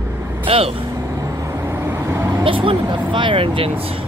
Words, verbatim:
Oh. That's one of the fire engines.